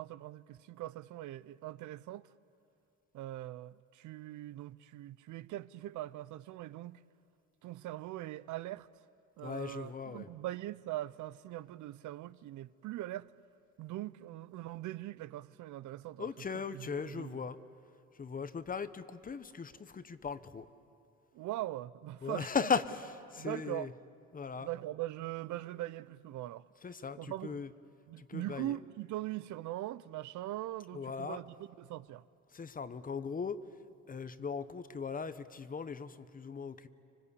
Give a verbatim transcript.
sur le principe que si une conversation est, est intéressante, euh, tu, donc tu, tu es captivé par la conversation et donc ton cerveau est alerte. Ouais, je vois, ouais. Bailler, ça, c'est un signe un peu de cerveau qui n'est plus alerte. Donc on, on en déduit que la conversation est intéressante. Ok, ok, je vois. Je vois. Je me permets de te couper parce que je trouve que tu parles trop. Waouh. Ouais. D'accord. Voilà. D'accord, bah je, bah je vais bailler plus souvent alors. Fais ça, enfin, tu peux, tu peux du bailler. Coup, tu t'ennuies sur Nantes, machin, donc voilà. Tu peux pas te sentir. C'est ça, donc en gros, euh, je me rends compte que voilà, effectivement, les gens sont plus ou moins occupés.